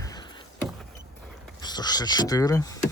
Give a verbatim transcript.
сто шістдесят чотири.